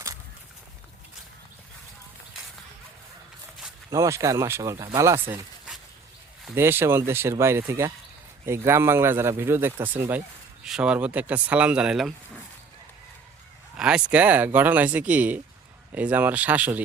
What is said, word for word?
নমস্কার মা সকলটা ভালো আছেন? দেশ এবং দেশের বাইরে থেকে এই গ্রাম বাংলার যারা ভিডিও দেখতেছেন ভাই সবার প্রতি একটা সালাম জানাইলাম। আজকে ঘটনা হয়েছে কি, এই যে আমার শাশুড়ি